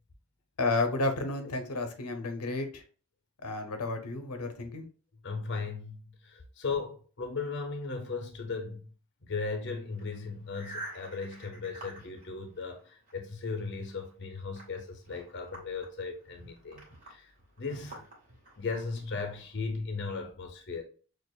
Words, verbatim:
Uh, good afternoon. Thanks for asking. I'm doing great. And what about you? What are you thinking? I'm fine. So, global warming refers to the gradual increase in Earth's average temperature due to the excessive release of greenhouse gases like carbon dioxide and methane. These gases trap heat in our atmosphere,